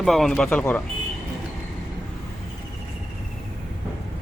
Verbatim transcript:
బాగుంది బచ్చల కూర.